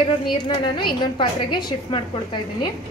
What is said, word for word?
ನೀರನ್ನ ನಾನು ಇನ್ನೊಂದು ಪಾತ್ರೆಗೆ ಶಿಫ್ಟ್ ಮಾಡ್ಕೊಳ್ತಾ ಇದ್ದೀನಿ.